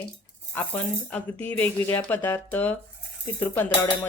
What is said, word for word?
आपण अगदी वेगवेगळ्या पदार्थ पितृ पंधरवड्यामध्ये